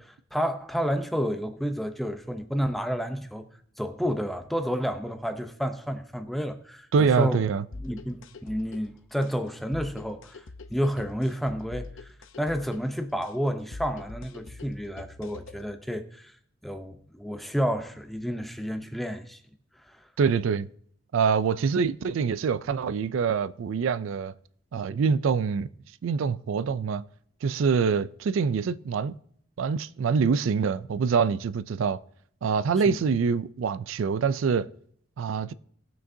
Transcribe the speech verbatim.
他他篮球有一个规则，就是说你不能拿着篮球走步，对吧？多走两步的话，就犯算你犯规了。有对呀，对时候呀。你不你你在走神的时候，你就很容易犯规。但是怎么去把握你上篮的那个距离来说，我觉得这呃我需要是一定的时间去练习。对对对，呃，我其实最近也是有看到一个不一样的呃运动运动活动嘛，就是最近也是蛮蛮蛮流行的，我不知道你知不知道啊、它类似于网球，但是啊、就